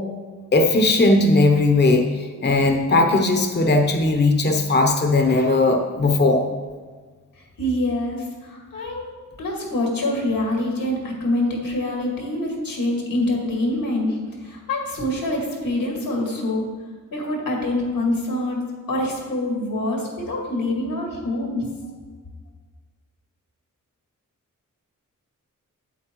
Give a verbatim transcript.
efficient in every way, and packages could actually reach us faster than ever before. Yes, and plus virtual reality and augmented reality will change entertainment and social experience also. We could attend concerts or explore worlds without leaving our homes.